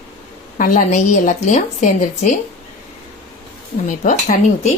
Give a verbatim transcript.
நல்லா நெய் எல்லாத்துலேயும் சேர்ந்துருச்சு. நம்ம இப்போ தண்ணி ஊற்றி